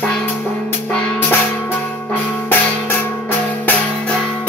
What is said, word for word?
(no speech)